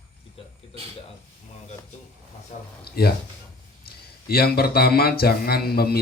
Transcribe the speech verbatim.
Tidak, kita tidak menganggap itu masalah. Ya. Yang pertama, jangan memilih